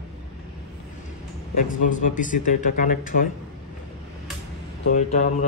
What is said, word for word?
Xbox বা পিসিতে এটা কানেক্ট হয়। তো এটা আমরা